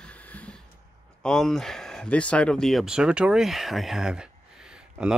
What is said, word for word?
On this side of the observatory, I have another